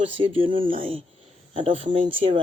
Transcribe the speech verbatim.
Osie duonu nan. Adofo menti